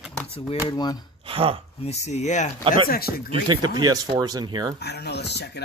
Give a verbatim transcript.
That's a weird one. Huh. Let me see. Yeah, that's bet, actually a great. Do you think find. the P S four is in here? I don't know. Let's check it out.